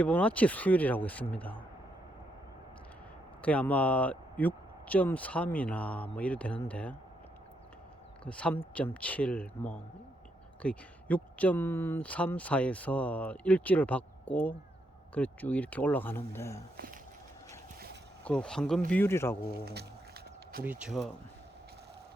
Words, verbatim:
피보나치 수율이라고 있습니다. 그게 아마 육 점 삼이나 뭐 이래 되는데 그 삼 점 칠 뭐 그 육 점 삼사에서 일지를 받고 그래 쭉 이렇게 올라가는데 그 황금 비율이라고 우리 저